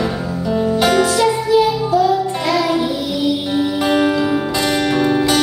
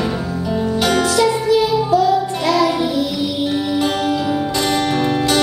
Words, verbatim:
(no speech)